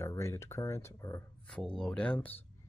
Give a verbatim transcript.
rated current or full load amps.